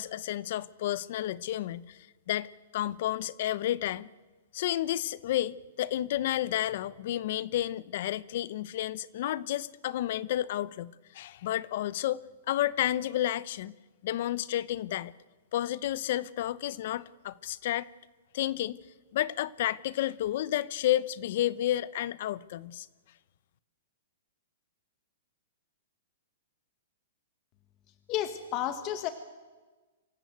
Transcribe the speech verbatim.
a sense of personal achievement that compounds every time. So, in this way, the internal dialogue we maintain directly influence not just our mental outlook but also our tangible action, demonstrating that positive self talk is not abstract thinking but a practical tool that shapes behavior and outcomes. Yes, positive